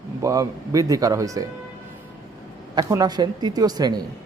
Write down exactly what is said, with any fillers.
বৃদ্ধি করা হয়েছে। এখন আসেন তৃতীয় শ্রেণী।